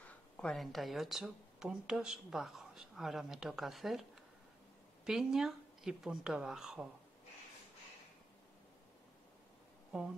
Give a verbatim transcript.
cuarenta y ocho puntos bajos. Ahora me toca hacer piña y punto bajo. uno,